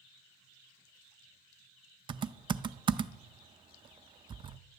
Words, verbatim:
(no speech)